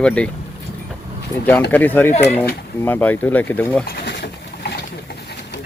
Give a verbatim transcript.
ਵੱਡੀ ਤੇ ਜਾਣਕਾਰੀ ਸਾਰੀ ਤੁਹਾਨੂੰ ਮੈਂ ਬਾਈ ਤੋਂ ਲੈ ਕੇ ਦਊਂਗਾ।